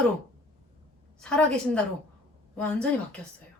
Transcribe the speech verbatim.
살아계신다로 완전히 바뀌었어요.